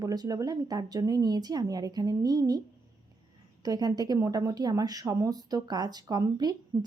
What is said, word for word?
বলেছিল বলে আমি তার জন্যই নিয়েছি, আমি আর এখানে নিইনি। তো এখান থেকে মোটামুটি আমার সমস্ত কাজ কমপ্লিট।